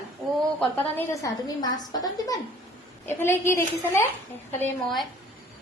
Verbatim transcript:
ও কলপাতনি থৈছা তুমি মাছ পাতত দিবা এফালে কি দেখিছানে এফালে মই